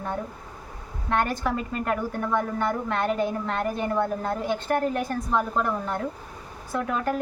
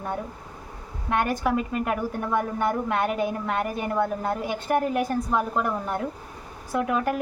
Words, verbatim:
ఉన్నారు, marriage commitment అడుగుతున్న వాళ్ళు ఉన్నారు, మ్యారేడ్ అయిన మ్యారేజ్ అయిన వాళ్ళు ఉన్నారు, ఎక్స్ట్రా రిలేషన్స్ వాళ్ళు కూడా ఉన్నారు. So total